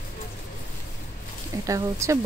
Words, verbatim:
এটা হচ্ছে